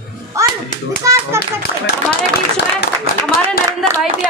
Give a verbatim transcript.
और विकास कर सकते हैं। हमारे बीच में हमारे नरेंद्र भाई भी